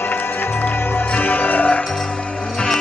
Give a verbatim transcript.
(no speech)